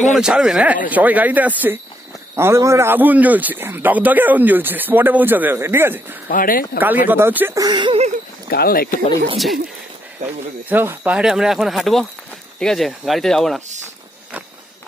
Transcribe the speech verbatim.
কোনো ছাড়বে না, সবাই গাড়িতে আসছে, আমাদের মধ্যে একটা আগুন জ্বলছে, দগদগে আগুন জ্বলছে, স্পটে পৌঁছাতে হবে, ঠিক আছে? পাহাড়ে কালকে কথা হচ্ছে, কাল না একটু পরে হচ্ছে। পাহাড়ে আমরা এখন হাঁটবো, ঠিক আছে? গাড়িতে যাবো না।